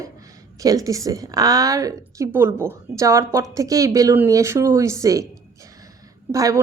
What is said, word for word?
খেলতেছে। আর কি বলবো, যাওয়ার পর থেকেই বেলুন নিয়ে শুরু হয়েছে। ভাই বোন